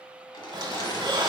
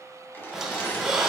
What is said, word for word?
(no speech)